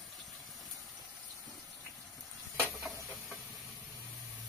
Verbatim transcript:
(no speech)